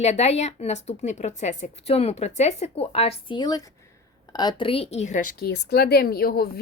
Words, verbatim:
Виглядає наступний процесик. В цьому процесику аж цілих три іграшки. Складемо його в